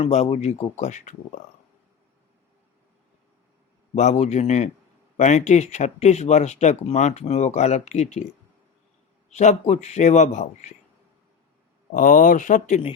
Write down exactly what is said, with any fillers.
बाबूजी को कष्ट हुआ। बाबूजी ने पैंतीस छत्तीस वर्ष तक माठ में वकालत की थी, सब कुछ सेवा भाव से और सत्यनिष्ठ